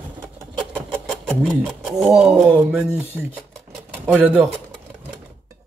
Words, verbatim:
Oui. Oh, magnifique. Oh, j'adore.